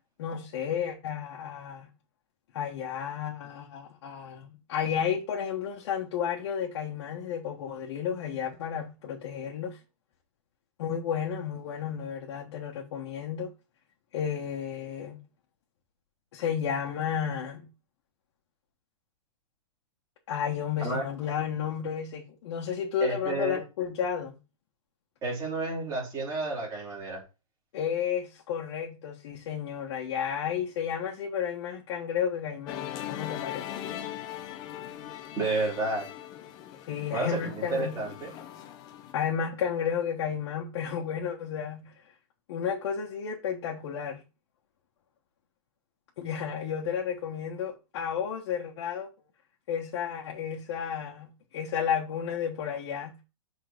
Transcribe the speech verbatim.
no sé, a, a- allá, a- allá hay, por ejemplo, un santuario de caimanes, de cocodrilos allá para protegerlos. Muy buena, muy bueno, de verdad te lo recomiendo. Eh, se llama, ay, hombre, se me ha Ah, olvidado el nombre ese. No sé si tú de pronto lo has ese, escuchado. ese no es la Ciénaga de la Caimanera. Es correcto, sí, señor. Allá hay, se llama así, pero hay más cangrejo que caimanes. ¿Cómo te parece? De verdad. Sí, Bueno, hay se más escucha cangrejo, interesante. hay más cangrejo que caimán, pero bueno, o sea, una cosa así espectacular. Ya, yo te la recomiendo a ojos cerrados, esa, esa, esa laguna de por allá.